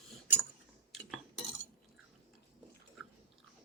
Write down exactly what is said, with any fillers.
(no speech)